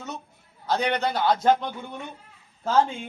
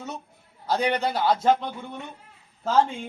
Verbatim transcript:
అదేవిధంగా ఆధ్యాత్మ గురువులు కానీ